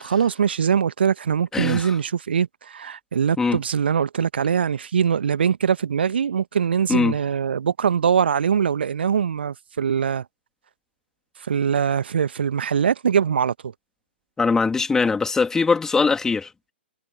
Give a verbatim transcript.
خلاص ماشي، زي ما قُلت لك إحنا ممكن ننزل نشوف إيه إمم. الlaptops اللي أنا قُلت لك عليها، يعني في ن لابين كده في دماغي، ممكن ننزل ن إمم. بُكرة ندوّر عليهم، لو لقيناهم في ال في ال في في المحلات نجيبهم على طول. أنا ما عنديش مانع، بس في برضه سؤال أخير.